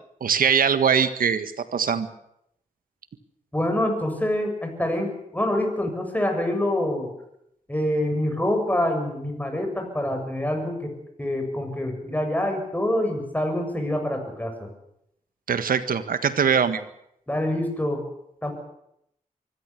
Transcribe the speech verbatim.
o si hay algo ahí que está pasando. Bueno, entonces estaré, bueno, listo, entonces arreglo eh, mi ropa y mis maletas para tener algo que, que, con que vestir allá y todo y salgo enseguida para tu casa. Perfecto, acá te veo, amigo. Dale, listo. Tam-